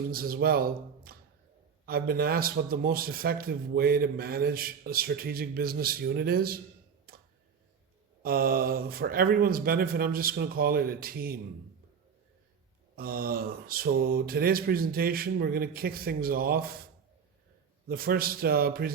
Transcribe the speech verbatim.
students as well. I've been asked what the most effective way to manage a strategic business unit is. Uh, for everyone's benefit, I'm just going to call it a team. Uh, so today's presentation, we're going to kick things off. The first uh, presentation